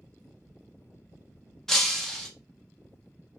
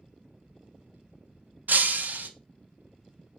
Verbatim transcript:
(no speech)